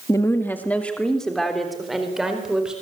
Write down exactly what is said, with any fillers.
The moon has no screens about it of any kind, whoops.